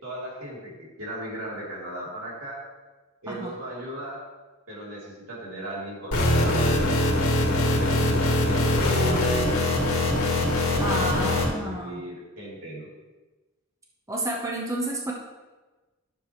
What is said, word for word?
toda la gente que quiera migrar de Canadá para acá, él Ajá. los va a ayudar, pero necesita tener a alguien con... Ah. gente, ¿no? O sea, pero entonces fue